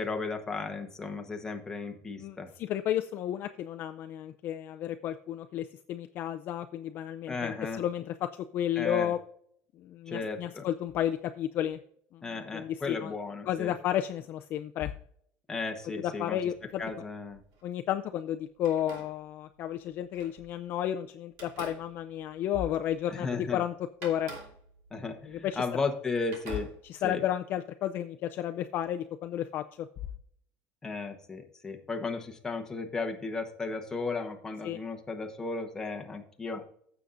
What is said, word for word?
robe da fare insomma, sei sempre in Mhmm, pista. sì, perché poi io sono una che non ama neanche avere qualcuno che le sistemi casa, quindi banalmente anche solo Ah-ah. mentre faccio Eh, quello, mhmm, mi as mi certo. ascolto un paio di capitoli. Mhmm, Eh-eh, quindi sì, quello è no, buono, cose da sì. fare ce ne sono sempre. Eh, Cose sì, da sì, fare quando ci io stai a infatti qua casa ogni tanto quando dico: "Cavoli c'è gente che dice: "Mi annoio, non c'ho niente da fare." Mamma mia, io vorrei giornate di quarantotto ore. Perché poi ci A sare volte sì, ci sarebbero sì. anche altre cose che mi piacerebbe fare, dico: "Quando le faccio?" Eh, sì, sì. Poi quando si sta non so se te abiti da stai da sola, ma quando anche Sì. uno sta da solo se anch'io